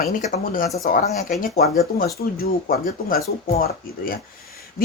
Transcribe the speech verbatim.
Ini ketemu dengan seseorang yang kayaknya keluarga tuh nggak setuju, keluarga tuh nggak support gitu ya.